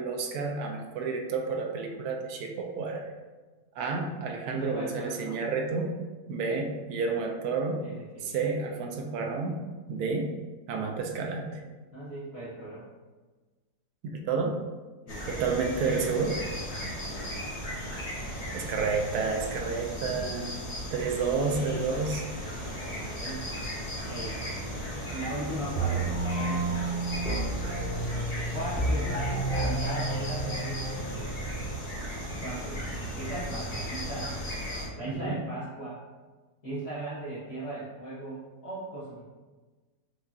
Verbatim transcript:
el Oscar a mejor director por la película The Shape of Water? A. Alejandro González Iñárritu. B. Guillermo del Toro. C. Alfonso Cuarón. D. Amanda Escalante. Ah, sí, maestro. ¿De todo? Totalmente seguro. Es correcta, es correcta. tres dos, tres dos. La isla de Pascua, Isla Grande de Tierra del Fuego o Cozumel.